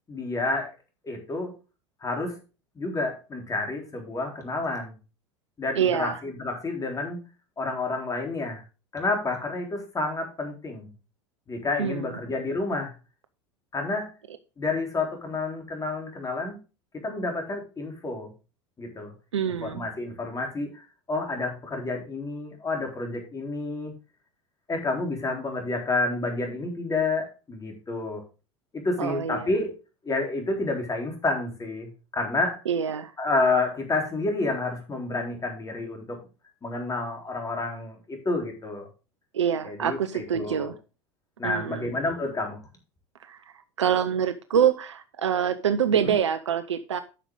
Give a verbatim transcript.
dia itu harus juga mencari sebuah kenalan dan Iya. interaksi-interaksi dengan orang-orang lainnya. Kenapa? Karena itu sangat penting jika ingin Hmm. bekerja di rumah. Karena I dari suatu kenalan-kenalan-kenalan kita mendapatkan info gitu, Mmm. informasi-informasi, "Oh ada pekerjaan ini, oh ada project ini, eh kamu bisa mengerjakan bagian ini tidak?" Begitu. Itu Oh, sih, iya. tapi ya itu tidak bisa instan sih karena, Iya. eee, kita sendiri yang harus memberanikan diri untuk mengenal orang-orang itu gitu. Iya, Jadi aku seperti itu. setuju. Nah, Mhm. bagaimana menurut kamu? Kalau menurutku, eee, tentu beda Mhm. ya kalau kita